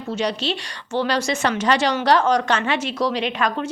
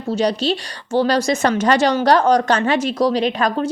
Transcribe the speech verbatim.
पूजा की वो मैं उसे समझा जाऊँगा और कान्हा जी को, मेरे ठाकुर जी